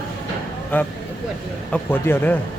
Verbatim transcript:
เออเอาขวดเดียวเด้อ